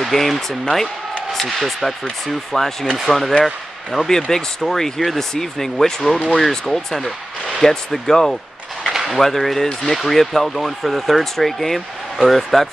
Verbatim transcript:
the game tonight. See Chris Beckford-Sue flashing in front of there. That'll be a big story here this evening. Which Road Warriors goaltender gets the go? Whether it is Nick Riopel going for the third straight game, or if Beckford